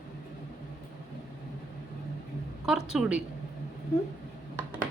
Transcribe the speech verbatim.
കുറച്ചുകൂടി